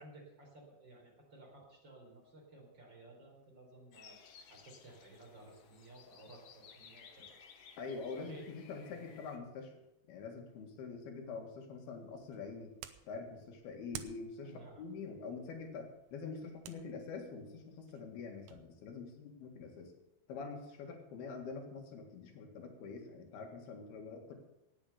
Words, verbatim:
عندك حسب يعني حتى لو حابب تشتغل بنفسك كعياده انت لازم تفتح عياده رسميه واوراق رسميه كذا. ايوه او لازم تكون انت متسجل تبع المستشفى، يعني لازم تكون مسجل تبع مستشفى مثلا القصر العيني، مش عارف مستشفى ايه ايه مستشفى حكومي او متسجل. لازم مستشفى حكومي في الاساس ومستشفى خاصه جنبيها مثلا، بس لازم مستشفى حكومي في الاساس. طبعا المستشفيات الحكوميه عندنا في مصر ما بتديش مرتبات كويسه، يعني انت عارف مثلا بتوع الطب